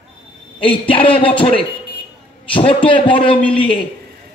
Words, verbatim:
এই তেরো বছরে ছোট বড় মিলিয়ে